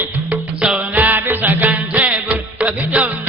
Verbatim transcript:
zauna bisa kan tebur ka bi